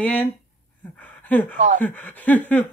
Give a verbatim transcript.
Ian?